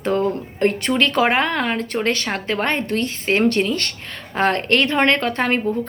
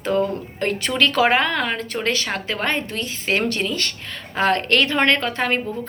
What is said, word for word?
তো ওই চুরি করা আর চোরের শাঁত দেওয়া এই দুই সেম জিনিস। এই ধরনের কথা আমি বহু